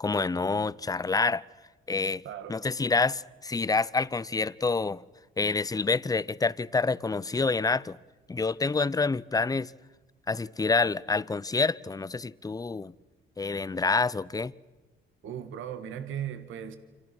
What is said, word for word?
como de no charlar. Eh, no Claro. sé si irás, si irás al concierto eh, de Silvestre, este artista reconocido vallenato. Yo tengo dentro de mis planes asistir al, al concierto. No sé si tú eh, vendrás o qué. Uh, bro, mira que pues